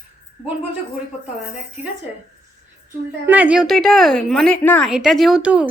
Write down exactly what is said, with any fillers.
বোন বলছে ঘড়ি পরতে হবে না, দেখ ঠিক আছে চুলটা না, যেহেতু এটা মানে না এটা যেহেতু